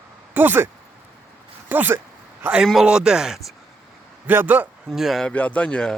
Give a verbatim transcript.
Пузи! Пузи! Ай, молодець! В'яда? Ні, в'яда ні.